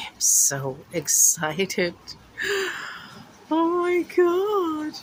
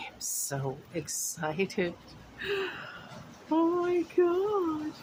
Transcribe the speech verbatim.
I'm so excited. Oh my God.